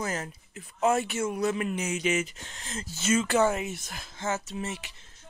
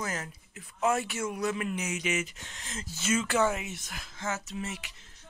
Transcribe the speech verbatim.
plan. If I get eliminated, you guys have to make